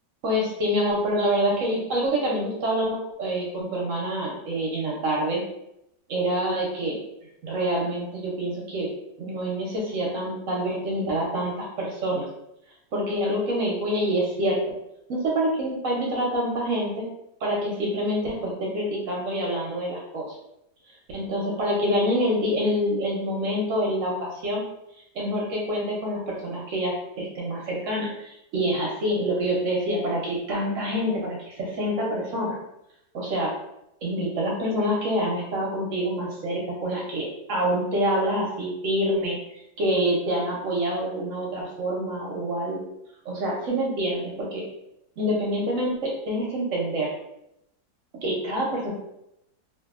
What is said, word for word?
Pues sí, mi amor, pero la verdad que yo- algo que también tú estabas hablando eh, con tu hermana eh, en la tarde era de que realmente yo pienso que no hay necesidad tan, tal vez de invitar a tantas personas, porque hay algo que me dijo ella y es cierto. No sé para qué va a invitar a tanta gente para que simplemente después esté criticando y hablando de las cosas. Entonces, para que dañen el, di- el, el momento, el- la ocasión, es mejor que cuente con las personas que ya estén más cercanas. Y es así, lo que yo te decía, ¿para qué tanta gente? ¿Para qué sesenta personas? O sea, invita a las personas que han estado contigo más cerca, con las que aún te hablas así firme, que te han apoyado de alguna otra forma o algo. O sea, sí me entiendes, porque independientemente tienes que entender que cada persona